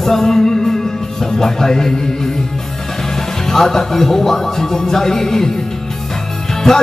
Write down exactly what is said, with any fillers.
心常維繫，他得意好玩似公仔。